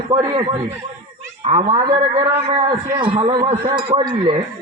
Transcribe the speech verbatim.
করিয়েছিস। আমাদের গ্রামে এসে ভালোবাসা করলে